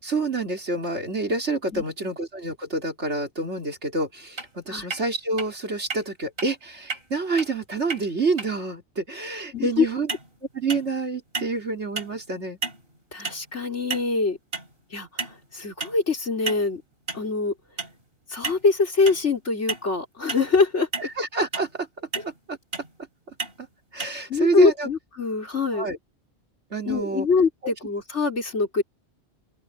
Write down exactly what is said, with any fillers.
そうなんですよ。ま、ね、いらっしゃる方はもちろんご存知のことだからと思うんですけど、私もはい。最初それを知った時は「え、何杯でも頼んでいいんだ」って、え、日本ありえないっていう風に思いましたね。確かに。いや、すごいですね。あの、サービス精神というか。それであの日本ってよくはい。はい。あもう日の、本ってこうサービスのく